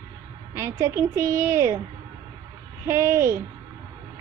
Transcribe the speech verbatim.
I'm talking to you. Hey.